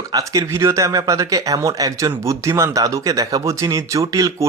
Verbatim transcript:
আজকের ভিডিওতে আমি আপনাদেরকে এমন একজন বুদ্ধিমান দাদুকে দেখাবো যিনি জটিল